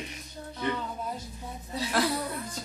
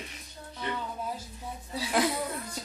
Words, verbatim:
A, vážne,